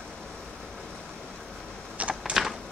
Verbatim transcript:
(no speech)